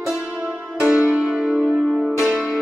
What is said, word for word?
(no speech)